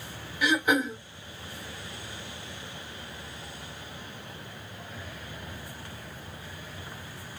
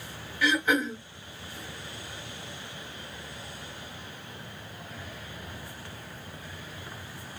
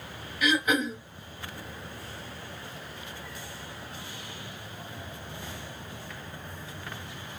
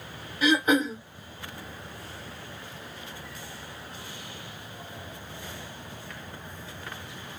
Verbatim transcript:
(no speech)